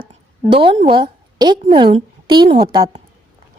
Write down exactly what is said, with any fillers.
दोन व एक मिळून तीन होतात.